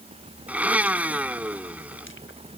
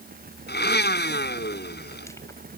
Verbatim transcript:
(no speech)